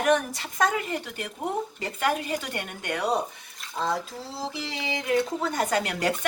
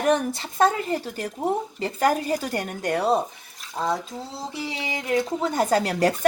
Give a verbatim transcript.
은 찹쌀을 해도 되고 맵쌀을 해도 되는데요. 아, 두 개를 구분하자면 맵쌀